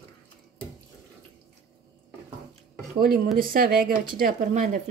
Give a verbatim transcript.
கோழி முழுசாக வேக வச்சுட்டு அப்புறமா இந்த